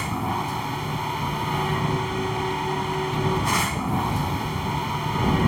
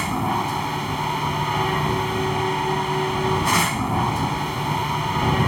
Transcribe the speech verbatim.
(no speech)